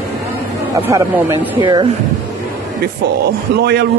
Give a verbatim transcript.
I've had a moment here before. Loyal